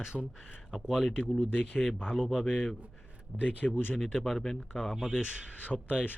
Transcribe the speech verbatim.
আসুন কোয়ালিটিগুলো দেখে ভালোভাবে দেখে বুঝে নিতে পারবেন। আমাদের সপ্তাহে